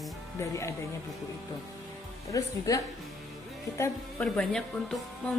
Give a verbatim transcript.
dari adanya buku itu. Terus juga kita perbanyak untuk mem